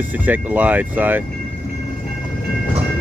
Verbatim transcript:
to check the load. So